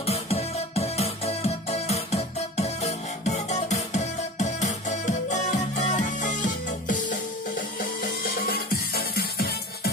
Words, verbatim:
(no speech)